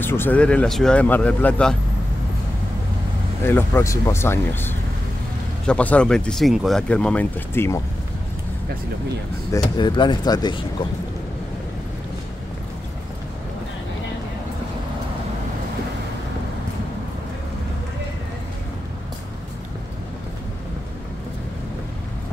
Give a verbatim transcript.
suceder en la ciudad de Mar del Plata en los próximos años. Ya pasaron veinticinco de aquel momento, estimo. Casi los míos. Desde el plan estratégico.